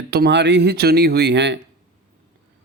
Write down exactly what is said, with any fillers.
तुम्हारी ही चुनी हुई हैं।